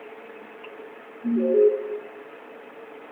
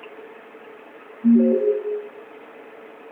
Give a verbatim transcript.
(no speech)